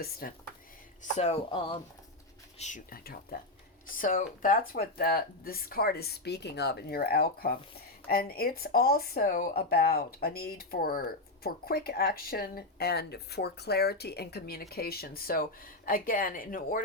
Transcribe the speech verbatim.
assistant. So, um, shoot, I dropped that. So that's what that this card is speaking of in your outcome. And it's also about a need for for quick action and for clarity and communication. So again, in order